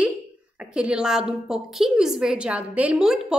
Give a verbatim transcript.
aquele lado um pouquinho esverdeado dele, muito